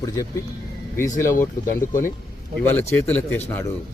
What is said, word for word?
ఇప్పుడు చెప్పి బీసీల ఓట్లు దండుకొని ఇవాళ చేతులెత్తేసినాడు.